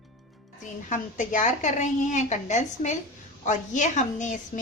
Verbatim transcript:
हम तैयार कर रहे हैं कंडेंस मिल्क और ये हमने इसमें